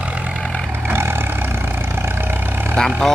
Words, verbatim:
ตามต่อ